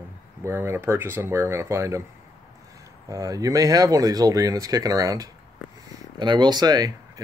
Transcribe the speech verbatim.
where I'm going to purchase them, where I'm going to find them. Uh, you may have one of these older units kicking around, and I will say,